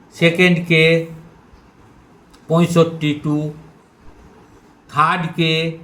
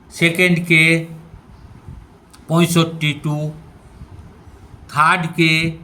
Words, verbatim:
সেকেন্ডকে পঁয়ষট্টি টু, থার্ডকে